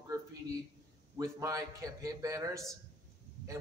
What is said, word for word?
graffiti with my campaign banners. And